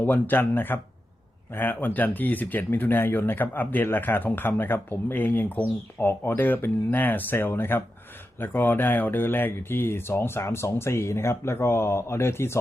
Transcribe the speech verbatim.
วันจันทร์นะครับนะฮะวันจันทร์ที่สิบเจ็ดมิถุนายนนะครับอัปเดตราคาทองคำนะครับผมเองยังคงออกออเดอร์เป็นหน้าเซลล์นะครับแล้วก็ได้ออเดอร์แรกอยู่ที่สองสามสองสี่นะครับแล้วก็ออเดอร์ที่